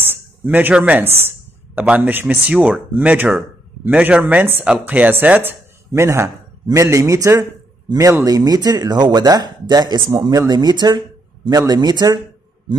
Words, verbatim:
measurements طبعا مش مسيور measure measurements القياسات منها مليمتر مليمتر اللي هو ده ده اسمه مليمتر مليمتر